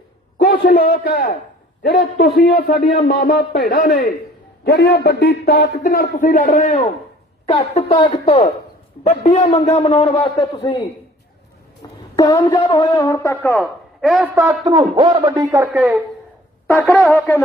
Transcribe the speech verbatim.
कुछ लोग है ਜਿਹੜੇ ਤੁਸੀਂ ਹੋ ਸਾਡੀਆਂ ਮਾਵਾਂ ਭੈਣਾਂ ਨੇ ਜਿਹੜੀਆਂ ਵੱਡੀ ਤਾਕਤ ਨਾਲ ਤੁਸੀਂ ਲੜ ਰਹੇ ਹੋ ਘੱਟ ਤਾਕਤ ਵੱਡੀਆਂ ਮੰਗਾਂ ਮਨਾਉਣ ਵਾਸਤੇ ਤੁਸੀਂ ਕਾਮਯਾਬ ਹੋਏ ਹੁਣ ਤੱਕ ਇਸ ਤਾਕਤ ਨੂੰ ਹੋਰ ਵੱਡੀ ਕਰਕੇ ਤਕੜੇ ਹੋ ਕੇ